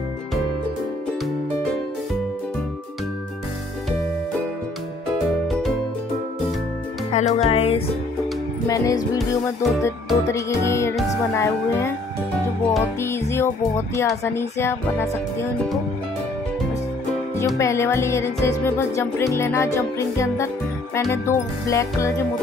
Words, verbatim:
Hello guys, मैंने इस video में दो दो तरीके के इयररिंग्स बनाए हुए हैं जो बहुत ही इजी और बहुत ही आसानी से आप बना सकते हो इनको। जो पहले वाले इयररिंग्स है इसमें बस जंप रिंग लेना। जंप रिंग के अंदर मैंने दो ब्लैक कलर के